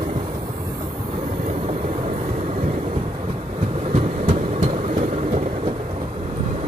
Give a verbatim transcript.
(no speech)